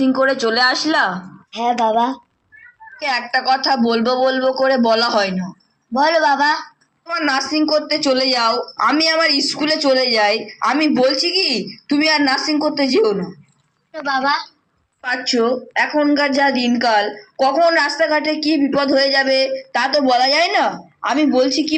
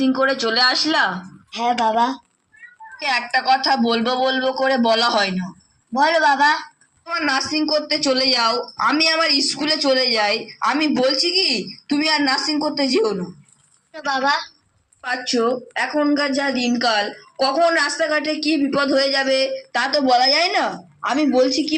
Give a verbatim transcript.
দিন করে চলে আসলা? হ্যাঁ বাবা। একটা কথা বলবো বলবো করে বলা হয় না। বলো বাবা। তোমার নার্সিং করতে চলে যাও, আমি আমার স্কুলে চলে যাই, আমি বলছি কি তুমি আর নার্সিং করতে যেও না। বাবা পাচ্ছ এখনকার যা দিনকাল, কখন রাস্তাঘাটে কি বিপদ হয়ে যাবে তা তো বলা যায় না। আমি বলছি কি